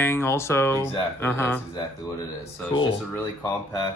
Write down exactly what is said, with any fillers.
Also, exactly, uh-huh. That's exactly what it is. So cool. It's just a really compact